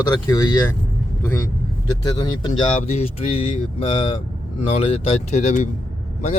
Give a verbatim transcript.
ਰੱਖੀ ਹੋਈ ਹੈ। ਤੁਸੀਂ ਜਿੱਥੇ ਤੁਸੀਂ ਪੰਜਾਬ ਦੀ ਹਿਸਟਰੀ ਨੌਲੇਜ ਤਾਂ ਇੱਥੇ ਦੇ ਵੀ